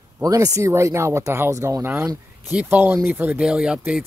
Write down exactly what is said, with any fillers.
We're going to see right now what the hell's going on. Keep following me for the daily updates.